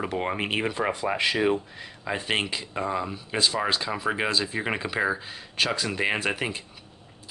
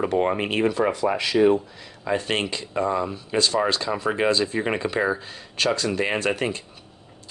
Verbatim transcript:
I mean, even for a flat shoe, I think um, as far as comfort goes, if you're going to compare Chucks and Vans, I think